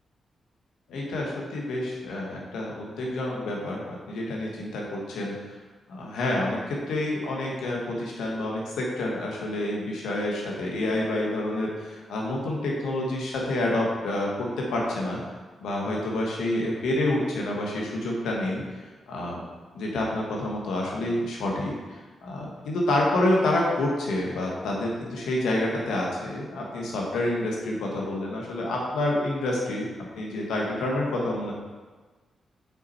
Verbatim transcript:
এইটা সত্যি বেশ অ্যা একটা উদ্বেগজনক ব্যাপার। আপনি যেটা নিয়ে চিন্তা করছেন। আ হ্যাঁ, অনেক ক্ষেত্রেই অনেক অ্যা প্রতিষ্ঠান বা অনেক সেক্টর আসলে এই বিষয়ের সাথে এআই বা এই ধরনের আ নতুন টেকনোলজির সাথে অ্যাডপ্ট আ করতে পারছে না। বা হয়তোবা সেই এ পেরে উঠছে না বা সেই সুযোগটা নেই। আ যেটা আপনার কথা মতো আসলেই সঠিক। আ কিন্তু তারপরেও তারা করছে বা তাদের কিন্তু সেই জায়গাটাতে আছে। আপনি সফটওয়্যার ইন্ডাস্ট্রির কথা বললেন। আসলে আপনার ইন্ডাস্ট্রি, আপনি যেহেতু আইটি ফার্ম এর কথা মনে